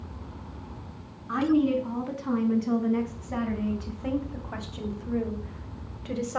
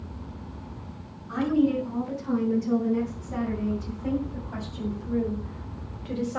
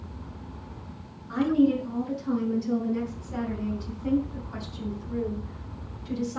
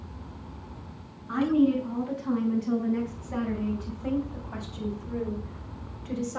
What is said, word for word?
I needed all the time until the next Saturday to think the question through, to decide